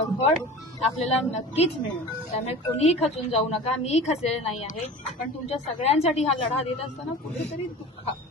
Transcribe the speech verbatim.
फळ आपल्याला नक्कीच मिळेल. त्यामुळे कोणीही खचून जाऊ नका. मी खचलेले नाही आहे, पण तुमच्या सगळ्यांसाठी हा लढा देत असताना कुठेतरी दुःख